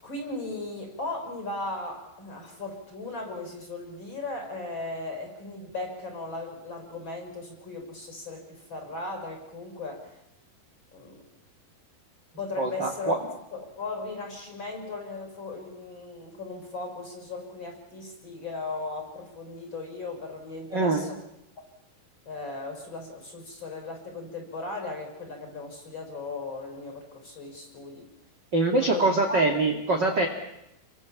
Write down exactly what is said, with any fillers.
Quindi o mi va a fortuna, come si suol dire, e, e quindi beccano la- l'argomento su cui io posso essere più ferrata, che comunque mm, potrebbe Ascolta, essere un, qua- un rinascimento nel fo- in- con un focus su alcuni artisti che ho approfondito io per mio interesse, mm, eh, sulla, sul storia dell'arte contemporanea, che è quella che abbiamo studiato nel mio percorso di studi. e invece cosa Quello temi? Cosa temi?